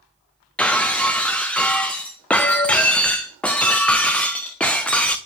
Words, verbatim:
(no speech)